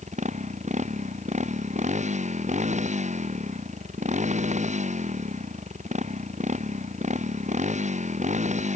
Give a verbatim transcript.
(no speech)